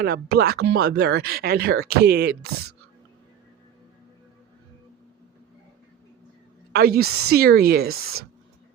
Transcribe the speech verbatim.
a black mother and her kids. Are you serious?